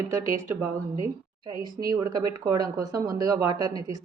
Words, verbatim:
ఎంతో టేస్ట్ బాగుంది. రైస్ని ఉడకబెట్టుకోవడం కోసం ముందుగా వాటర్ని తీసుకు